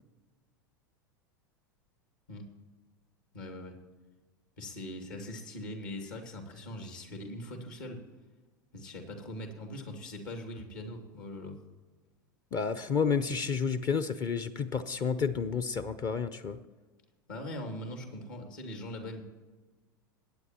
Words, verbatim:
Mm. Ouais, ouais, ouais. Mais C'est c'est assez stylé, mais c'est vrai que c'est impressionnant. J'y suis allé une fois tout seul. Mais je savais pas trop mettre. En plus, quand tu sais pas jouer du piano, oh là là. Bah, pff, moi, même si je sais jouer du piano, ça fait, j'ai plus de partitions en tête, donc bon, ça sert un peu à rien, tu vois. Bah, vrai, hein, maintenant je comprends. Tu sais, les gens là-bas,